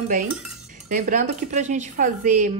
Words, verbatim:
também. Lembrando que pra gente fazer